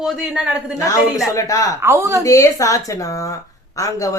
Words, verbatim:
போது என்ன நடக்குதுன்னா தெரியல. சொல்லட்டா அவங்க இதே சாட்சனா அங்க